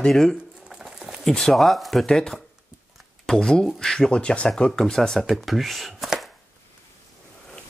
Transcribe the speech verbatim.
Regardez-le, il sera peut-être pour vous. Je lui retire sa coque, comme ça, ça pète plus.